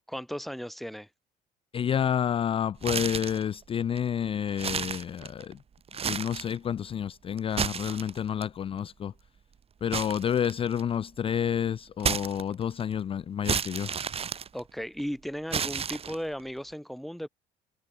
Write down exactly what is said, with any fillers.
¿Cuántos años tiene? Ella, pues, tiene... eh, pues, no sé cuántos años tenga, realmente no la conozco. Pero debe de ser unos tres o dos años ma- mayor que yo. Ok, ¿y tienen algún tipo de amigos en común? De...